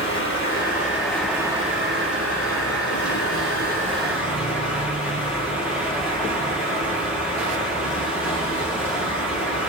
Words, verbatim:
(no speech)